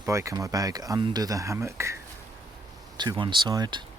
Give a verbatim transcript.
Bike and my bag under the hammock to one side,